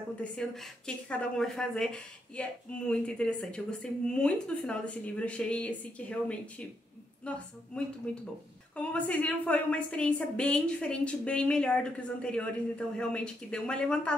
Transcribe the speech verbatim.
acontecendo, o que, que cada um vai fazer, e é muito interessante. Eu gostei muito do final desse livro, achei esse que realmente, nossa, muito, muito bom. Como vocês viram, foi uma experiência bem diferente, bem melhor do que os anteriores, então realmente que deu uma levantada